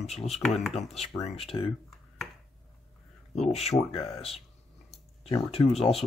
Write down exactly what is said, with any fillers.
So let's go ahead and dump the springs too. Little short guys. Jammer two is also